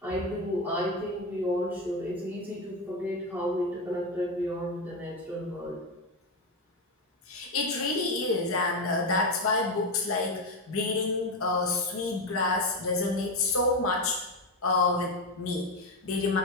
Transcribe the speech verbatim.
I do. I think we all should. It's easy to forget how interconnected we are with the natural world. It really is, and uh, that's why books like Breeding uh, Sweet Grass resonate so much uh, with me. They remind